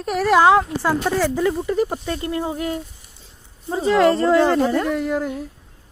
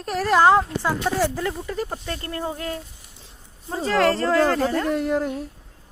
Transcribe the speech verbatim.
ਇਹਦੇ ਆ ਸੰਤਰੇ ਇਧਰਲੇ ਬੂਟੇ ਦੇ ਪੱਤੇ ਕਿਵੇਂ ਹੋ ਗਏ ਮੁਰਝਾਏ ਜਿਹੇ ਹੋਏ ਨੇ ਯਾਰ ਇਹ